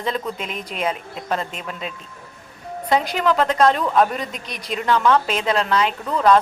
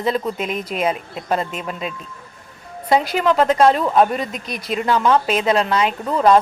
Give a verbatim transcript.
ప్రజలకు తెలియజేయాలి తిప్పల దేవన్ రెడ్డి. సంక్షేమ పథకాలు అభివృద్ధికి చిరునామా పేదల నాయకుడు